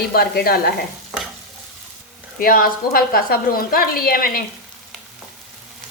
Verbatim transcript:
भर के डाला है। प्याज को हल्का सा ब्राउन कर लिया मैंने।